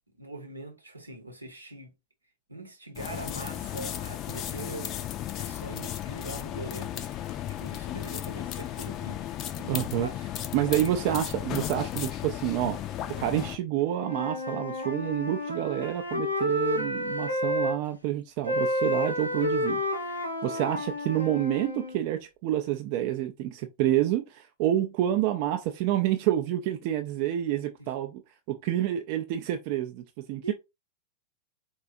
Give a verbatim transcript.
movimento, tipo assim, você instigar a Uhum. Mas daí você acha, você acha que, tipo assim, ó, o cara instigou a massa lá, você chegou um grupo de galera a cometer uma ação lá prejudicial para a sociedade ou para o indivíduo. Você acha que no momento que ele articula essas ideias ele tem que ser preso, ou quando a massa finalmente ouviu o que ele tem a dizer e executar o, o crime, ele tem que ser preso? Tipo assim, que